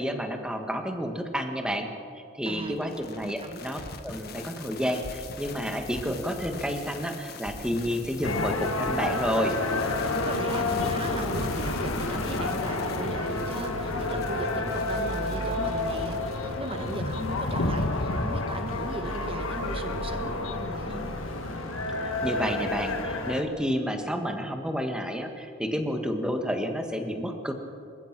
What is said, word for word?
á mà nó còn có cái nguồn thức ăn nha bạn. Thì cái Ừm. quá trình này á, nó cần phải có thời gian, nhưng mà á chỉ cần có thêm cây xanh á là thiên nhiên sẽ dần hồi phục thanh bạn rồi. Vậy á hả? Ừm, vậy bạn ơi, bây giờ mình á, thì dạo này dịch bệnh tăng rồi như chỗ mình nè, nếu mà đợi dịch không có trở lại, hông biết có ảnh hưởng gì lâu dài đến môi trường sống của con người hông? Như vậy nè bạn, nếu chim và sóc mà nó hông có quay lại á, thì cái môi trường đô thị á nó sẽ bị mất cân